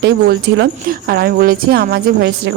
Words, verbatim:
এটাই বলছিল। আর আমি বলেছি আমার যে ভয়েস